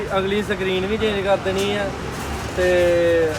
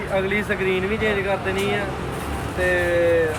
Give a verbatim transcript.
ਅਗਲੀ ਸਕਰੀਨ ਵੀ ਚੇਂਜ ਕਰ ਦੇਣੀ ਆ ਤੇ